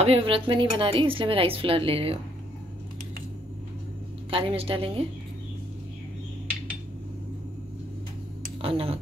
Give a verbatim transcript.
अभी मैं व्रत में नहीं बना रही, इसलिए मैं राइस फ्लोर ले रही हूँ। काली मिर्च डालेंगे और नमक।